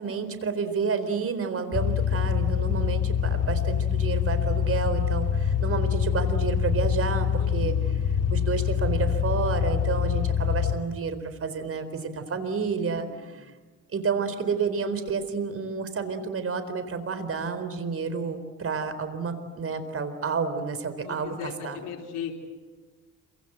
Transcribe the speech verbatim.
para viver ali, né, um aluguel muito caro, então normalmente ba bastante do dinheiro vai para o aluguel, então normalmente a gente guarda um dinheiro para viajar, porque os dois têm família fora, então a gente acaba gastando dinheiro para fazer, né, visitar a família. Então acho que deveríamos ter, assim, um orçamento melhor também para guardar um dinheiro para alguma, né, para algo, né, se alguém Quando algo quiser, vai te passar. emergir.